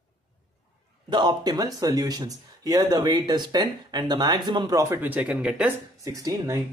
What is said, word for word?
the optimal solutions. Here the weight is ten and the maximum profit which I can get is sixteen nine.